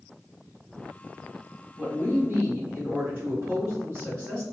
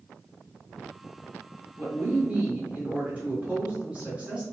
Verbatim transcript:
What we need in order to oppose the success